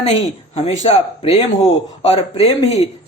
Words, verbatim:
नहीं, हमेशा प्रेम हो और प्रेम ही